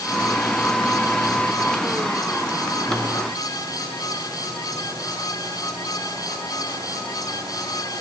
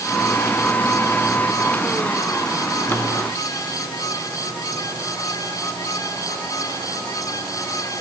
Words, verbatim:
(no speech)